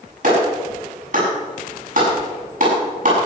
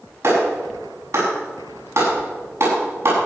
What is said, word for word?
(no speech)